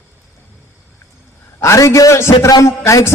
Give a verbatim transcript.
आरोग्य क्षेत्रात काही